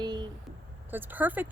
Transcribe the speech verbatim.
So it's perfect